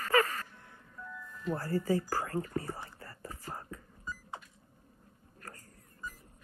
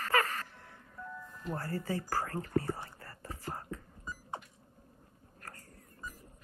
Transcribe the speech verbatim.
Why did they prank me like that? The fuck?